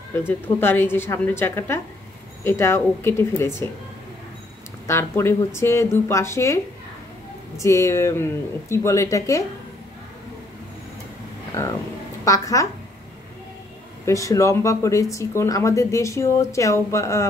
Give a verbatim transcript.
ওই যে থোতার এই যে সামনের চাকাটা এটা ও কেটে ফেলেছে। তারপরে হচ্ছে দুই পাশে যে কি বলে এটাকে পাখা বেশ লম্বা করে চিকন, আমাদের দেশীয় চেও